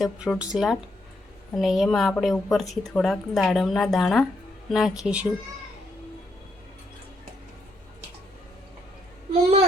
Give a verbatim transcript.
Fruit salad અને એમાં આપણે ઉપરથી થોડાક દાડમના દાણા નાખીશું.